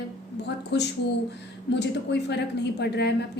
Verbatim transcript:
बहुत खुश हूँ, मुझे तो कोई फ़र्क नहीं पड़ रहा है, मैं अपनी